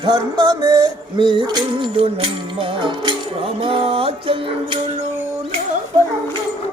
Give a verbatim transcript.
ధర్మమే మీకుండునమ్మ రామచంద్రులు